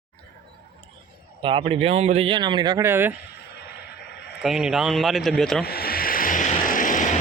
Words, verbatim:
તો આપણી ભેહું બધી છે ને આપણી રખડે હવે કંઈ નહીં રાઉન્ડ મારી દે બે ત્રણ